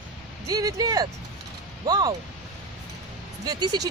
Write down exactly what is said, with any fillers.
девять лет! Вау! С две тысячи